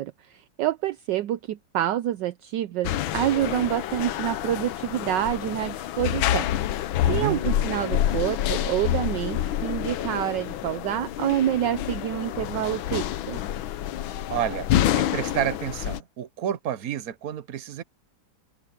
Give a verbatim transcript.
Eu percebo que pausas ativas ajudam bastante na produtividade e na disposição. Tem algum sinal do corpo ou da mente que indica a hora de pausar ou é melhor seguir um intervalo fixo? Olha, tem que prestar atenção. O corpo avisa quando precisa.